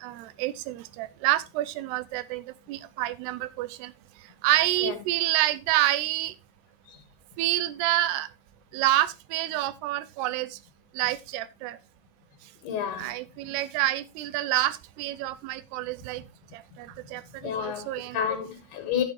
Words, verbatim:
uh, eighth semester. Last question was that in the fi- five number question. I Yes. feel like the I feel the last page of our college life chapter. Yeah. I feel like the, I feel the last page of my college life chapter. The chapter is Yeah. also We in. can't. We